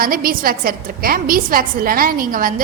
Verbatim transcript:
வந்து பீஸ்வாக்ஸ் எடுத்துருக்கேன். பீஸ்வாக்ஸ் இல்லைன்னா நீங்கள் வந்து